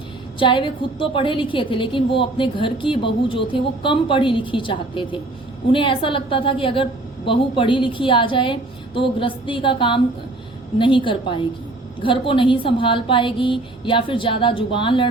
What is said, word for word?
चाहे वे खुद तो पढ़े लिखे थे, लेकिन वो अपने घर की बहू जो थे वो कम पढ़ी लिखी चाहते थे। उन्हें ऐसा लगता था कि अगर बहू पढ़ी लिखी आ जाए तो वो गृहस्थी का काम नहीं कर पाएगी, घर को नहीं संभाल पाएगी, या फिर ज्यादा जुबान लड़